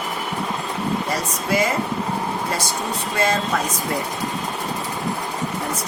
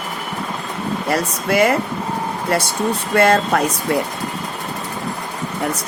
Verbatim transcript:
L square plus two square pi square. L square